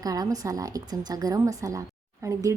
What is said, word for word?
काळा मसाला, एक चमचा गरम मसाला आणि दीड